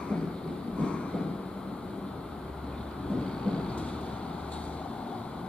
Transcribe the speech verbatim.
(no speech)